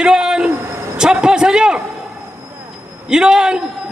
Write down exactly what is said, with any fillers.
이러한 좌파 세력, 이러한